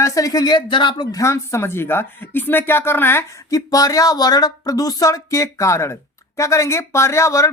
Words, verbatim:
ऐसे लिखेंगे, जरा आप लोग ध्यान से समझिएगा। इसमें क्या करना है कि पर्यावरण प्रदूषण के कारण क्या करेंगे, पर्यावरण